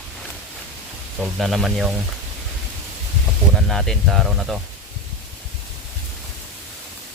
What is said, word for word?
solve na naman yung hapunan natin sa araw na to.